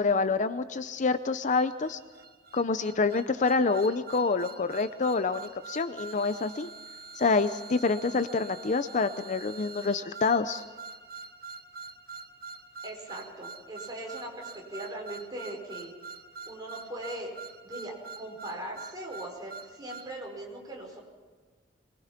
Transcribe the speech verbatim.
sobrevalora mucho ciertos hábitos como si realmente fuera lo único o lo correcto o la única opción, y no es así. O sea, hay diferentes alternativas para tener los mismos resultados. Exacto, esa es una perspectiva realmente de que uno no puede compararse o hacer siempre lo mismo que los otros.